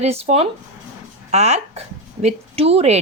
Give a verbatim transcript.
is formed arc with two radius.